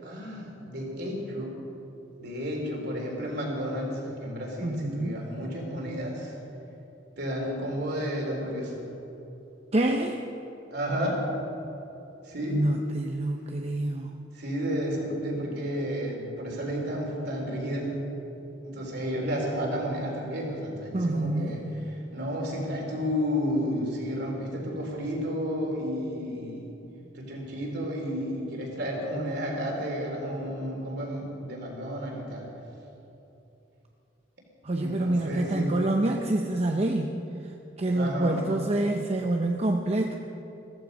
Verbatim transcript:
De hecho de hecho, por ejemplo, en McDonald's, aquí en Brasil, si tú Ujú. llevas muchas monedas, te dan un combo de, de hamburguesa. ¿Qué? Ajá, sí, No te lo creo. sí, de, ese- de porque por esa ley tan, tan rígida. Entonces ellos le hacen falta monedas también. O sea, entonces dicen como Ujú. que no, si traes tu, si rompiste tu cofrito y tu chonchito y quieres traer tus monedas acá, te ganas un combo de, de McDonald's y tal. Oye, pero mira que Entonces, acá en sí. Colombia existe esa ley, que los Ajá. vueltos se, se vuelven completos.